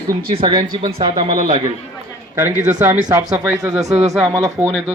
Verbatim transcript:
तुमची सगळ्यांची पण साथ आम्हाला लागेल, कारण की जसं आम्ही साफसफाईचं जसं जसं आम्हाला फोन येतो